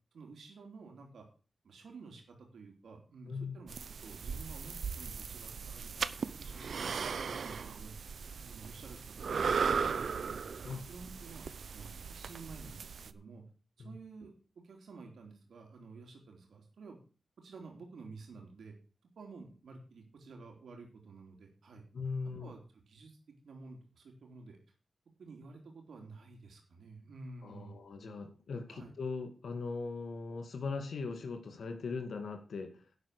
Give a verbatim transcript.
その後ろのなんか、ま、処理の仕方というか、うん、そういったのがちょっと自分が思ったのと違ったので、おっしゃる方が録音っていうのは、まあ、しぬ前なんですけども、そういうお客様いたんですが、あのいらっしゃったんですが、それをこちらの僕のミスなので、そこはもうまるっきりこちらが悪いことなので、はい。うーあとはん。ちょっと技術的なものとかそういったもので、特に言われたことはないですかね。うーん。ああ、じゃあ、え、きっはい。とあの、素晴らしいお仕事されてるんだなって